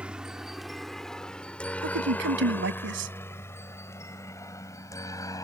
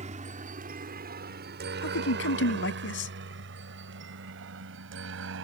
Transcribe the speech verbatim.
How could you come to me like this?